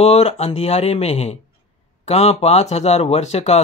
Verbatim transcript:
और अंधियारे में हैं। कहाँ पाँच हजार वर्ष का